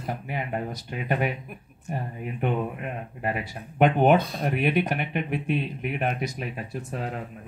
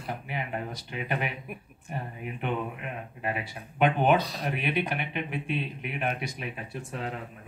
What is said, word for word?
company, and I was straight away uh, into uh, direction. But what really connected with the lead artists like Achyut sir or